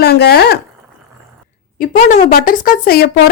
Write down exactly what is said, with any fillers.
இப்போ நம்ம பட்டர்ஸ்காட்ச் செய்ய போறோம்.